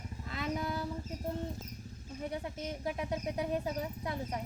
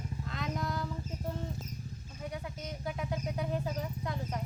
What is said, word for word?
आणि मग तिथून ह्याच्यासाठी गटातर्फे तर हे सगळं चालूच आहे.